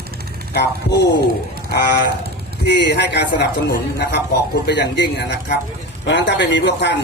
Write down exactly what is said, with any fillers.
กับผู้ที่ให้การสนับสนุนนะครับขอบคุณไปอย่างยิ่งนะครับเพราะฉะนั้นถ้าไม่มีพวกท่าน